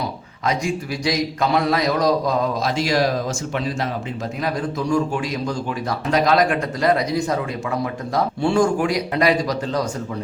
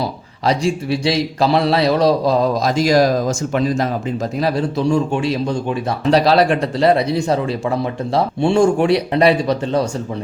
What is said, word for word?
அஜித், விஜய், கமல்லாம் எவ்வளோ அதிக வசூல் பண்ணியிருந்தாங்க அப்படின்னு பார்த்தீங்கன்னா வெறும் தொண்ணூறு கோடி எண்பது கோடி தான். அந்த காலகட்டத்தில் ரஜினி சாருடைய படம் மட்டும்தான் முந்நூறு கோடி ரெண்டாயிரத்தி பத்துல வசூல் பண்ணு.